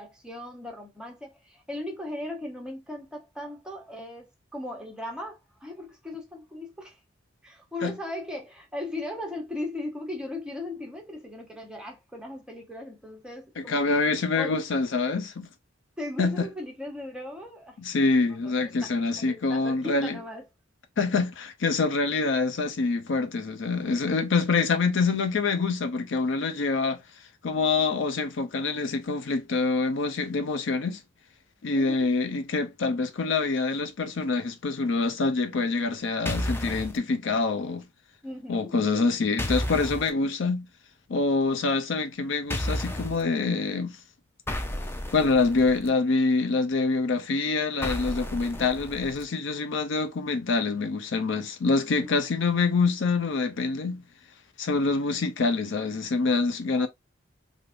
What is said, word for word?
acción, de romance. El único género que no me encanta tanto es como el drama. Ay, porque es que eso es tan triste. Uno sabe que al final va a ser triste y es como que yo no quiero sentirme triste, yo no quiero llorar con esas películas, entonces En como cambio, a que mí sí me cuando gustan, ¿sabes? te gustan las películas de drama, ay, Sí, no, o no sea, que son así exactamente, con masoquista reali- nomás. que son realidades así fuertes, o sea, eso- eh, pues precisamente eso es lo que me gusta, porque a uno lo lleva como o se enfocan en ese conflicto emocio- de emociones y Ujú. de y que tal vez con la vida de los personajes pues uno hasta lle- puede llegarse a sentir identificado o, o Ujú. cosas así. Entonces por eso me gusta. O sabes también que me gusta así como de, bueno, las, bio- las, bi- las de biografía, las, los documentales, me- eso sí, yo soy más de documentales, me gustan más. Los que casi no me gustan o depende, son los musicales, a veces se me dan ganas.